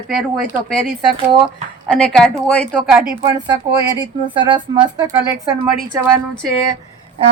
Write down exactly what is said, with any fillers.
પહેરવું હોય તો પહેરી શકો અને કાઢવું હોય તો કાઢી પણ શકો. એ રીતનું સરસ મસ્ત કલેક્શન મળી જવાનું છે.